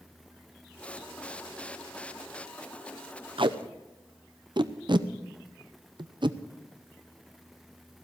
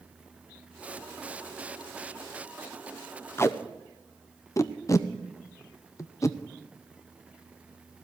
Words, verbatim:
(no speech)